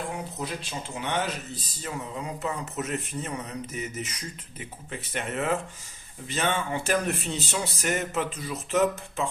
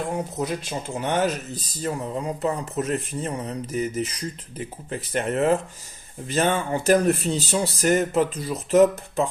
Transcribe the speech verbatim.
En projet de champ tournage, ici on n'a vraiment pas un projet fini, on a même des, des chutes, des coupes extérieures. Eh bien, en termes de finition, c'est pas toujours top.